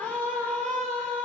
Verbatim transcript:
(no speech)